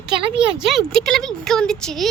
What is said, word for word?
கிளவியா? ஏன் இந்த கிளவி இங்க வந்துச்சு?